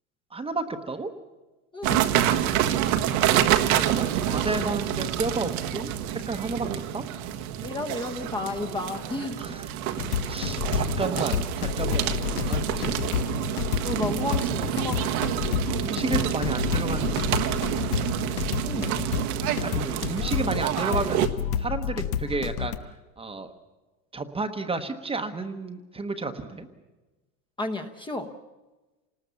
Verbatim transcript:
하나 밖에 없다고? 응. 가젤반인데 뼈가 없고 색깔 하나밖에 없다? 이런 이런 이봐 이봐. 잠깐만 잠깐만. 이거 너무 음식에도 많이 안 들어가는 음식이 많이 안 들어가면 사람들이 되게 약간 어 접하기가 쉽지 않은 생물체 같은데? 아니야, 쉬워.